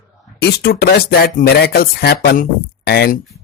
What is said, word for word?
is to trust that miracles happen and